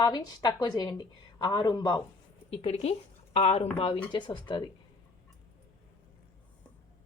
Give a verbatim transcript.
Half inch తక్కువ చేయండి, ఆరుంబావు, ఇక్కడికి ఆరుంబావు ఇంచెస్ వస్తుంది.